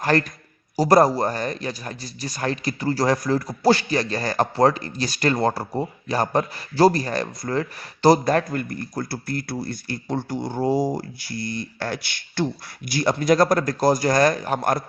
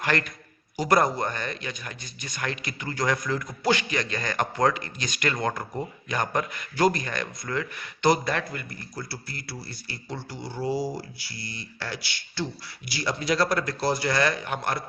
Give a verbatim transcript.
Height उभरा हुआ है या जिस जिस हाइट के थ्रू जो है फ्लूइड को पुश किया गया है अपवर्ड, ये स्टिल वाटर को यहाँ पर जो भी है फ्लूइड, तो that will be equal to P two is equal to row ji H two. जी अपनी जगह पर बिकॉज जो है हम अर्थ